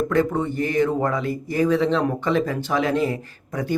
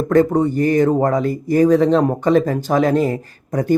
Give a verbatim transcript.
ఎప్పుడెప్పుడు ఏ ఎరువు వాడాలి, ఏ విధంగా మొక్కల్ని పెంచాలి అనే ప్రతి